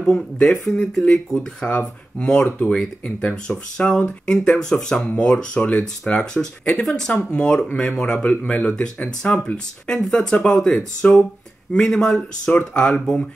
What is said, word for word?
album definitely could have more to it in terms of sound, in terms of some more solid structures, and even some more memorable melodies and samples. And that's about it. So, minimal, short album,